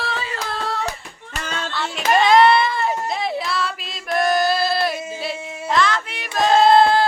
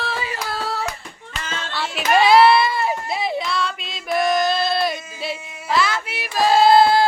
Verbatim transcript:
Happy birthday, happy birthday, happy birthday.